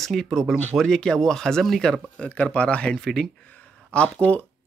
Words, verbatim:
की प्रॉब्लम हो रही है कि वो हज़म नहीं कर कर पा रहा हैंड फीडिंग, आपको